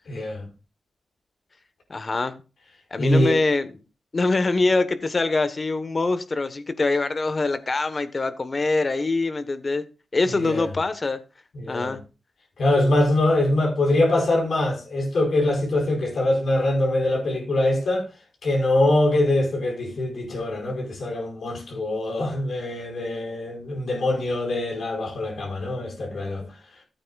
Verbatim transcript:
Ya. Ajá. A mí no Y me, no me da miedo que te salga así un monstruo, así que te va a llevar debajo de la cama y te va a comer ahí, ¿me entendés? Eso no, no ya, pasa. ya. Ajá. Claro, es más, no, es más, podría pasar más esto que es la situación que estabas narrándome de la película esta, que no que de esto que dices dicho ahora, ¿no? Que te salga un monstruo de, de- de un demonio de la, bajo la cama, ¿no? Está claro.